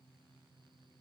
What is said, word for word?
(no speech)